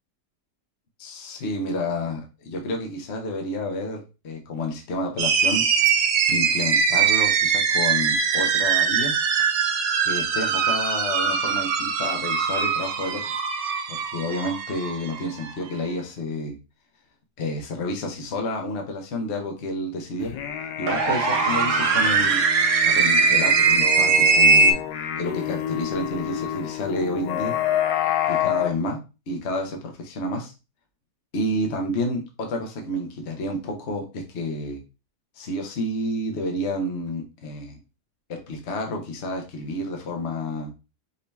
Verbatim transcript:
Sí, mira, yo creo que quizás debería haber, eh, como en el sistema de apelación, implementarlo quizás con otra I A que esté enfocada de una forma distinta a revisar el trabajo del otro. Porque obviamente no tiene sentido que la I A se, eh, se revisa así sola una apelación de algo que él decidió. Igual puede ser, como dices, con el, aprendi- el autoaprendizaje, que es lo que caracteriza la inteligencia artificial eh, hoy en día, que cada vez más y cada vez se perfecciona más. Y también otra cosa que me inquietaría un poco es que sí o sí deberían eh, explicar o quizás escribir de forma